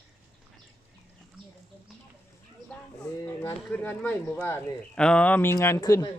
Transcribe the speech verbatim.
มีงานขึ้นงานไม่หมู่บ้านนี่อ๋อมีงานขึ้น